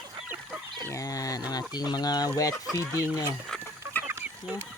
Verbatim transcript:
Yan ang aking mga wet feeding no.